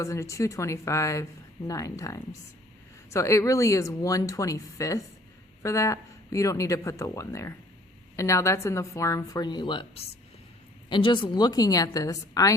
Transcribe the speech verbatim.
into two twenty-five nine times. So it really is one twenty-fifth for that. You don't need to put the one there. And now that's in the form for an ellipse. And just looking at this, I